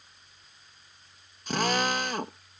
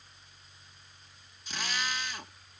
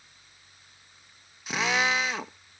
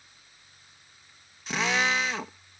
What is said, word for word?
(no speech)